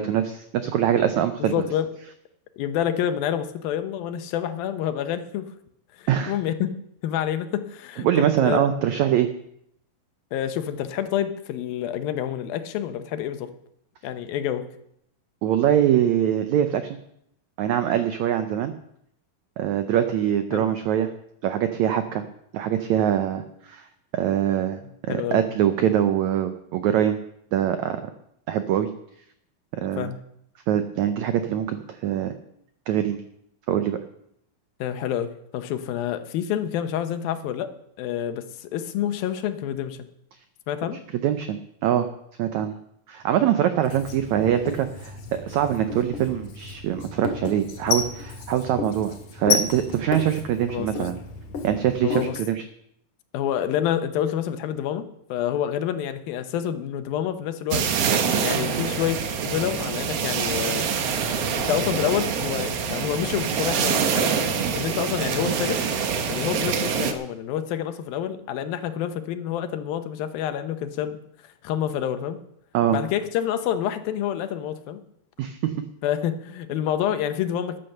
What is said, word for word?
نفس نفس كل حاجة، الأسماء مختلفة بالظبط، بس. فاهم. يبدأ لك كده من عيلة بسيطة، يلا وأنا الشبح فاهم وهبقى غني. المهم يعني ما علينا. طب قول لي طب مثلا، اه ترشح لي ايه؟ آه، شوف أنت بتحب طيب في الأجنبي عموما الأكشن ولا بتحب إيه بالظبط؟ يعني إيه جوك؟ والله ليا في الأكشن، أي نعم قل شوية عن زمان. آه، دلوقتي دراما شوية، لو حاجات فيها حبكة، لو حاجات فيها آه، حلو آه، أوي. قتل وكده و- وجرايم، ده آه، أحبه أوي. آه، فاهم. ف يعني دي الحاجات اللي ممكن ت- تغريني، فقول لي بقى. طيب حلو قوي. طب شوف انا في فيلم كده مش عارف انت عارفه ولا لا، آه بس اسمه شاوشانك ريديمشن. سمعت عنه؟ ريديمشن، اه سمعت عنه. عامة انا اتفرجت على افلام كتير، فهي الفكرة آه، صعب انك تقول لي فيلم مش ما اتفرجتش عليه، فحاول حاول صعب الموضوع. فانت طب اشمعنى شاوشانك ريديمشن خلاص. مثلا؟ يعني انت شايف ليه هو شاوشانك بص، ريديمشن؟ هو لان انت قلت مثلا بتحب الدراما، فهو غالبا يعني هي اساسه انه دراما في نفس الوقت يعني في شويه فيلم على انك يعني آه، انت اصلا في الاول هو يعني هو مش مش رايح ان انت اصلا يعني هو اتسجن. يعني هو في نفس الوقت عموما ان هو اتسجن اصلا في الاول على ان احنا كلنا فاكرين ان هو قتل المواطن مش عارف ايه، على انه كان شاب خمر في الاول فاهم. بعد كده اه. اكتشفنا اصلا ان واحد تاني هو اللي قتل المواطن فاهم. فالموضوع يعني في دراما